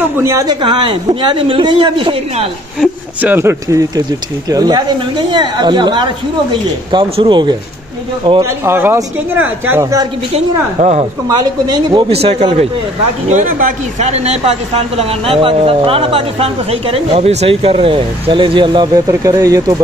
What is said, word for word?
तो बुनियादें कहाँ हैं? बुनियादें मिल गई हैं अभी खैर नाल। चलो ठीक है जी, ठीक है, बुनियादें मिल गई हैं, अभी हमारा शुरू हो गई है, काम शुरू हो गया और आगाज बिकेंगे ना, चालीस हजार की बिकेंगे ना, उसको मालिक को देंगे, वो भी साइकिल गई। बाकी जो है ना, बाकी सारे नए पाकिस्तान को लगाना, नए पाकिस्तान पुराना पाकिस्तान को सही करेंगे, अभी सही कर रहे हैं। चले जी, अल्लाह बेहतर करे। ये तो